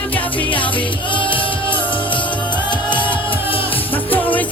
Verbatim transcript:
Yabby, yabby.